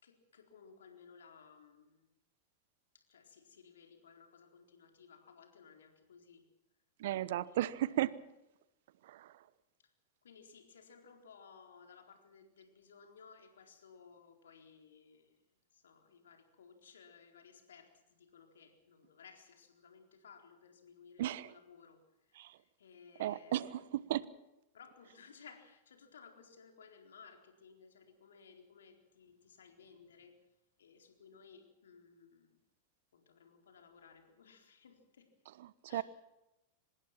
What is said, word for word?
che, che comunque almeno la, cioè, si, si riveli poi una cosa continuativa, a volte non è neanche così. Eh, esatto. Quindi sì, si è sempre un po' dalla parte del, del bisogno e questo poi so, i vari coach, i vari esperti ti dicono che non dovresti assolutamente farlo per sminuire il tuo lavoro. Eh. E- Però appunto c'è, c'è tutta una questione poi del marketing, cioè di come, di come ti, ti sai vendere e su cui noi mm, appunto avremo un po' da lavorare probabilmente. Cioè,